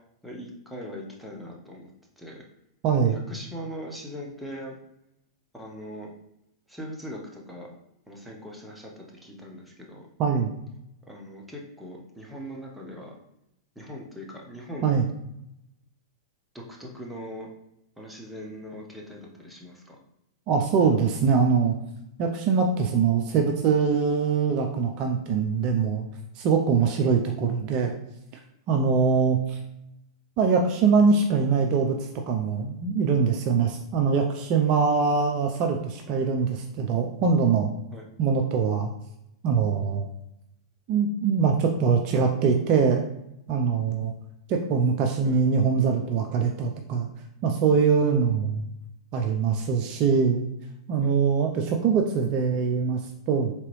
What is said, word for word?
一回は行きたいなと思ってて、はい。屋久島の自然って、あの、生物学とかあの専攻してらっしゃったって聞いたんですけど、はい。あの、結構日本の中では、日本というか、日本はい。独特のあの自然の形態だったりしますか？あ、そうですね。あの、屋久島ってその生物学の観点でもすごく面白いところで、あの、まあ、屋久島にしかいない動物とかもいるんですよね。あの、屋久島、猿と鹿いるんですけど、本土のはい、ものとは、あの、まあ、ちょっと違っていて、あの、結構昔はい、にニホンザルと別れたとか、まあ、そういうのもありますし、あはい、の、あと植物で言いますと、